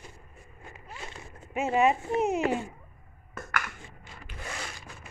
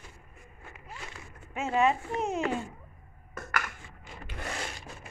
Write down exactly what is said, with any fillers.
Espérate.